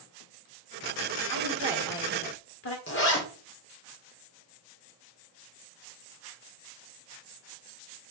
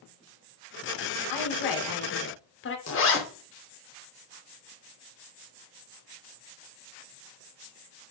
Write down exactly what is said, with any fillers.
I am great on minutes, but I...